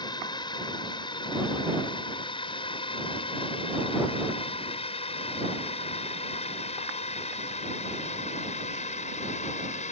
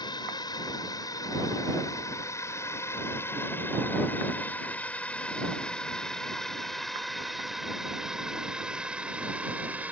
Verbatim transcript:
(no speech)